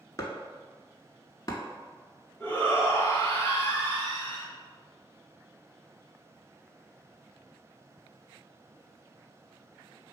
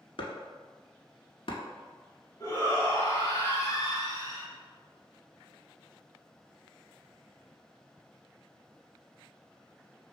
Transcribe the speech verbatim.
(no speech)